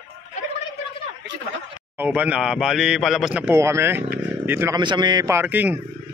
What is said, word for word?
Kauban, ah, bali palabas na po kami. Dito na kami sa may parking.